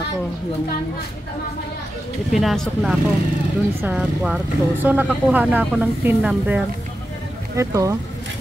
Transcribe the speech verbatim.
Ako yung ipinasok na ako dun sa kwarto. So nakakuha na ako ng T I N number. Ito,